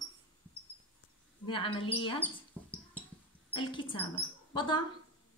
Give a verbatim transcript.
بعملية الكتابة. بضع